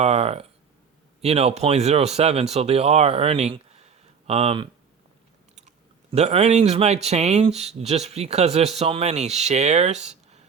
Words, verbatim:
are, you know, zero point zero seven, so they are earning. Um, the earnings might change just because there's so many shares